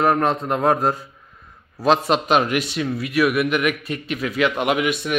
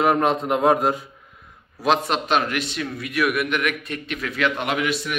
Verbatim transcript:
Altında vardır. WhatsApp'tan resim, video göndererek teklif ve fiyat alabilirsiniz.